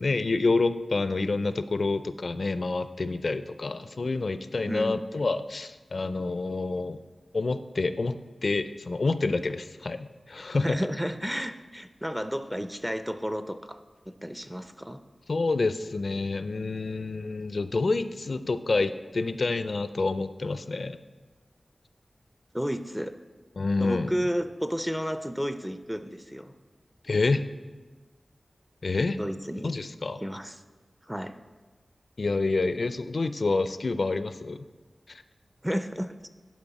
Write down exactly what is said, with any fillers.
ね、ヨヨーロッパのいろんなところとかね、回ってみたりとか、そういうの行きたいなうん。とは、あのー思って、思って、その、思ってるだけです。はい。なんかどっか行きたいところとかあったりしますか？そうですね。うーん、じゃあドイツとか行ってみたいなとは思ってますね。ドイツ。うん。僕、今年の夏ドイツ行くんですよ。えドイツにえマジっす行きか？ます。はい。いやいや、え、そ、ドイツはスキューバあります？